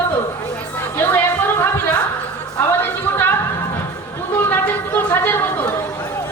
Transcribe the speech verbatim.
কেউ একবারও ভাবি না আমাদের জীবনটা পুতুল নাচের পুতুল সাজের মতো।